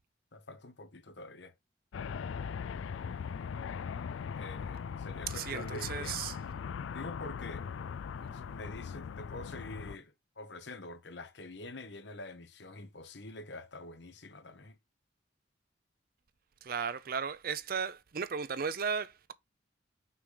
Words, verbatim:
Me falta un poquito todavía. Eh, sería Sí, cuestión de ir. entonces, Digo porque me dice que te puedo seguir ofreciendo, porque las que viene, viene la de Misión Imposible, que va a estar buenísima también. claro, claro. Esta, una pregunta, ¿no es la